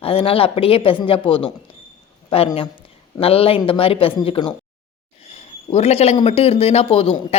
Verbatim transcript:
அதனால் அப்படியே பிசைஞ்சால் போதும். பாருங்கள், நல்லா இந்த மாதிரி பிசைஞ்சுக்கணும். உருளைக்கிழங்கு மட்டும் இருந்ததுன்னா போதும்.